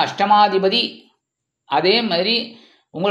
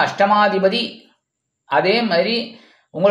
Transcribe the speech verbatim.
அஷ்டமாதிபதி அதே மாதிரி